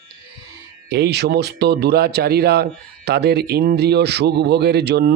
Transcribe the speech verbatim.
এই সমস্ত দুরাচারীরা তাদের ইন্দ্রিয় সুখভোগের জন্য